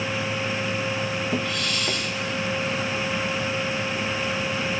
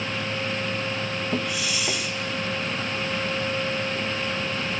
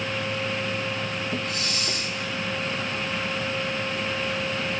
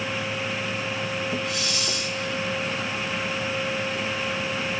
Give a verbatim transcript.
(no speech)